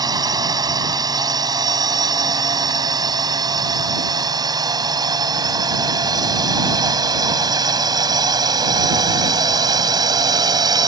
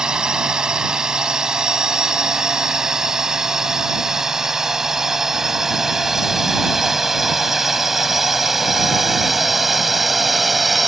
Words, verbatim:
(no speech)